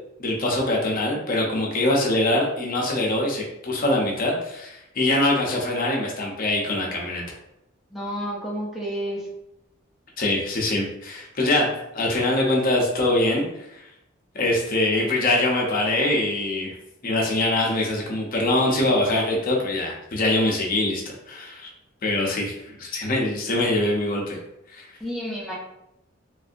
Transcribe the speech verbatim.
del paso peatonal, pero como que iba a acelerar y no aceleró y se puso a la mitad y ya no alcanzó a frenar y me estampé ahí con la camioneta. No, ¿cómo crees? Sí, sí, sí. Pues ya, al final de cuentas todo bien. Este, y pues ya yo me paré y, y la señora me dice así como, perdón, sí iba a bajar y todo, pero ya, pues ya yo me seguí y listo. Pero sí, sí me, sí me llevé mi golpe. Sí, me imagino.